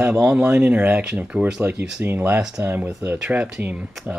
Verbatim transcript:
Have online interaction, of course, like you've seen last time with uh, Trap Team. Uh,